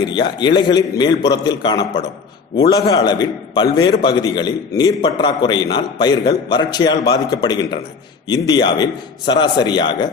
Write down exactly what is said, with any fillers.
Bacteria இலைகளின் மேல்புறத்தில் காணப்படும். உலக அளவில் பல்வேறு பகுதிகளில் நீர் பற்றாக்குறையினால் பயிர்கள் வறட்சியால் பாதிக்கப்படுகின்றன. இந்தியாவில் சராசரியாக